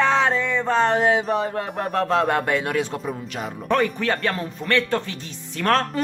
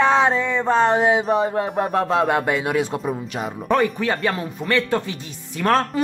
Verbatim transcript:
Vabbè, non riesco a pronunciarlo. Poi qui abbiamo un fumetto fighissimo.